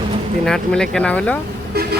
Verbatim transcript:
তিন হাট মিলে কেনা হলো